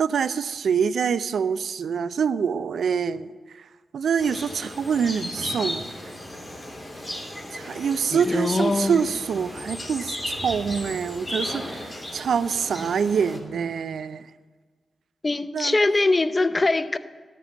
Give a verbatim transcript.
到头来是谁在收拾啊？是我哎！我真的有时候超不能忍受，有时他上厕所还不冲哎，我真是超傻眼哎！你确定你这可以？